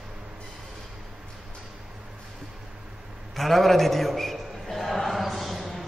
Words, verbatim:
Palabra de Dios.